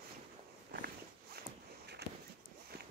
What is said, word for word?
(no speech)